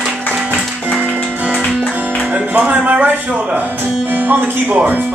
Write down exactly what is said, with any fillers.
And behind my right shoulder, on the keyboards.